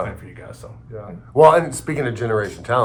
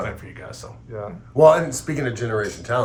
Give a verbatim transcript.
for you guys. So yeah. Well, and speaking of Generation Talent.